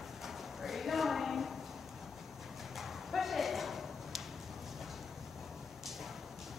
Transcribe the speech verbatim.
Where are you going? Push it.